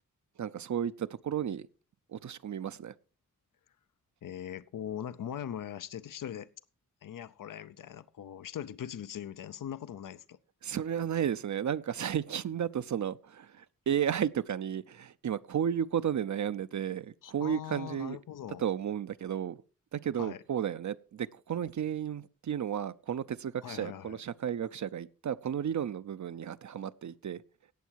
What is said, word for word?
なんかそういったところに落とし込みますね。えー、こう、なんかもやもやしてて一人で、いや、これ、みたいな、こう、一人でブツブツ言うみたいな、そんなこともないですか？それはないですね。なんか最近だとその エーアイ とかに今こういうことで悩んでて、こういう感じああー、なるほだとど。思うんだけど、だけどはい。こうだよね。で、ここの原因っていうのは、この哲学はい者やこのはいはい。社会学者が言ったこの理論の部分に当てはまっていて、